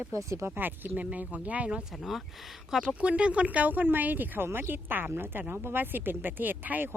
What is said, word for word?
เพื่อสิบพาดคลิปใหม่ๆของย่ายเนาะจ้ะเนาะขอบพระคุณทั้งคนเก่าคนใหม่ที่เขามาติดตามเนาะจ้ะเนาะเพราะว่าสิเป็นประเทศไทย